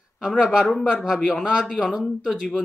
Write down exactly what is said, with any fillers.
আমরা বারংবার ভাবি অনাদি অনন্ত জীবন